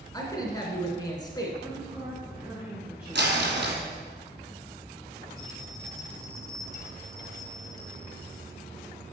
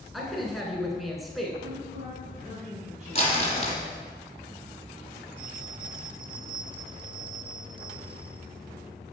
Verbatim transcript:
I couldn't have you with me in space.